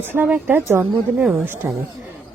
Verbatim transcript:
ছিলাম একটা জন্মদিনের অনুষ্ঠানে।